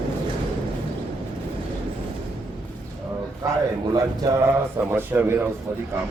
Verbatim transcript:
काय मुलांच्या समस्या वेअरहाऊसमध्ये काम